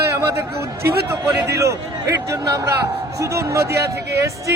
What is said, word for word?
আমাদেরকে উজ্জীবিত করে দিল। এর জন্য আমরা সুদূর নদিয়া থেকে এসছি।